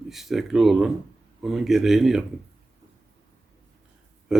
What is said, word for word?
İstekli olun. Bunun gereğini yapın.